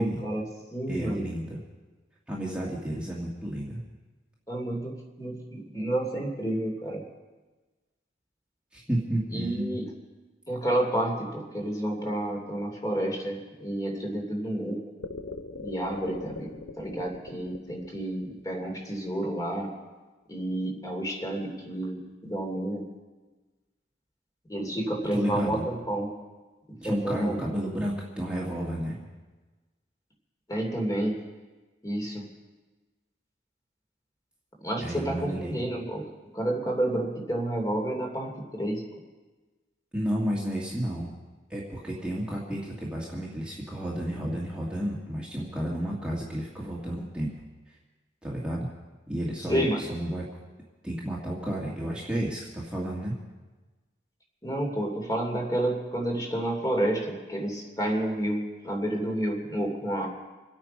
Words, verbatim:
E fala assim, é mano. linda. A amizade deles é muito linda. É muito, muito, nossa, é incrível, cara. E tem aquela parte, pô, que eles vão pra, pra uma floresta e entra dentro de um oco de árvore também, tá ligado? Que tem que pegar uns tesouros lá e é o Stanley que domina. E eles ficam Tô presos lá um ligado. motocão, Que um cara com tentando. cabelo branco que tem um revólver, né? Tem também isso. Eu acho que você É, tá mano, ele. confundindo, pô. O cara do cabelo branco que tem um revólver é na parte três, pô. Não, mas não é esse não. É porque tem um capítulo que basicamente eles ficam rodando e rodando e rodando, mas tem um cara numa casa que ele fica voltando o tempo, tá ligado? E ele Sei, só, só mano. não vai. Tem que matar o cara. Eu acho que é esse que você tá falando, né? Não, pô, eu tô falando daquela quando eles estão na floresta, que eles caem no rio, na beira do rio, no oco,